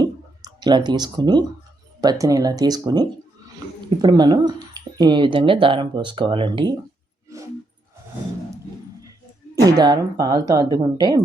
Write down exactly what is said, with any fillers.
ఇలా తీసుకుని పత్తిని ఇలా తీసుకుని ఇప్పుడు మనం ఈ విధంగా దారం పోసుకోవాలండి. ఈ దారం పాలతో అద్దుకుంటే